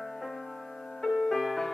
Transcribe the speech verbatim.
(no speech)